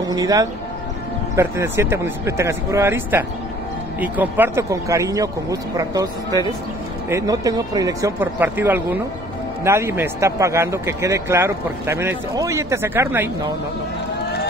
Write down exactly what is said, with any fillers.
Comunidad perteneciente al municipio de Tenancicuro de Arista, y comparto con cariño, con gusto para todos ustedes. Eh, no tengo predilección por partido alguno, nadie me está pagando, que quede claro, porque también es, oye, te sacaron ahí. No, no, no.